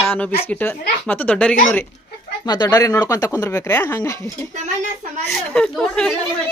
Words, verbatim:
ಹಾನು biscuit ಮತ್ತು ದೊಡ್ಡರಿಗೂ ರೀ ಮತ್ತು ದೊಡ್ಡರಿಗೆ ನೋಡ್ಕೊತ ಕುಂದ್ರಬೇಕ್ರಿ ಹಂಗಾಗಿ